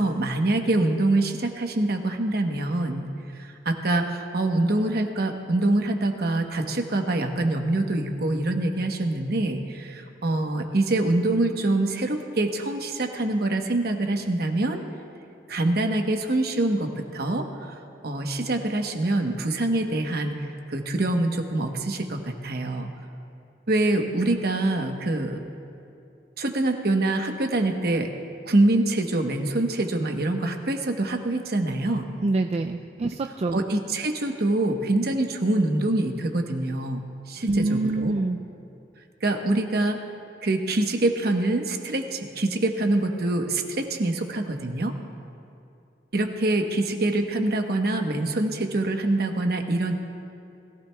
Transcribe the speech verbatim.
만약에 운동을 시작하신다고 한다면 아까 어 운동을 할까 운동을 하다가 다칠까 봐 약간 염려도 있고 이런 얘기하셨는데 어 이제 운동을 좀 새롭게 처음 시작하는 거라 생각을 하신다면 간단하게 손쉬운 것부터 어 시작을 하시면 부상에 대한 그 두려움은 조금 없으실 것 같아요. 왜 우리가 그 초등학교나 학교 다닐 때 국민체조, 맨손 체조 막 이런 거 학교에서도 하고 했잖아요. 네네. 어 했었죠. 이 체조도 굉장히 좋은 운동이 되거든요, 실제적으로. 음. 그러니까 우리가 그 기지개 펴는 스트레칭, 기지개 펴는 것도 스트레칭에 속하거든요. 이렇게 기지개를 편다거나 맨손 체조를 한다거나 이런